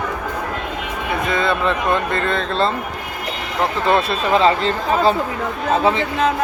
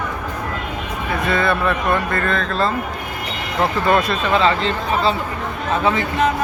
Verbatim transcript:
এই যে আমরা এখন বের হয়ে গেলাম রক্ত দেওয়া শেষ। আবার আগে আগাম আগামী